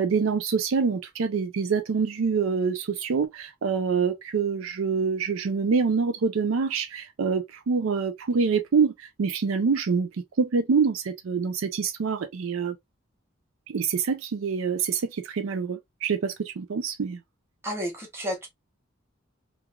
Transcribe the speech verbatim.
des normes sociales ou en tout cas des des attendus, heu, sociaux, heu, que je je je me mets en ordre de marche, heu, pour, heu, pour y répondre. Mais finalement, je m'oublie complètement dans cette, heu, dans cette histoire et heu et c'est ça qui est, heu, c'est ça qui est très malheureux. Je sais pas ce que tu en penses, mais heu Ah bah écoute, tu as t